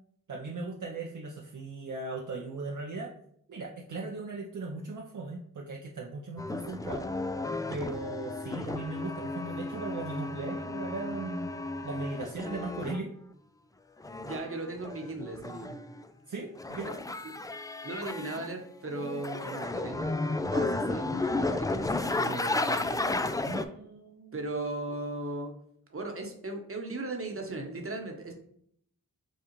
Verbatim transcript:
También me gusta leer filosofía, autoayuda, en realidad. Mira, es claro que es una lectura mucho más fome, porque hay que estar mucho más concentrado. Pero sí, también me gusta, por ejemplo, de hecho, como mi cumpleaños, como eran las meditaciones de Marco Aurelio. Ya que lo tengo en mi Kindle, ese libro. ¿Sí? ¿Qué pasa? No lo he terminado de leer, pero... Pero... Bueno, es, es, es un libro de meditaciones, literalmente. Es